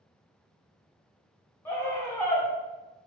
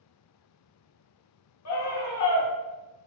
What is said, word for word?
(no speech)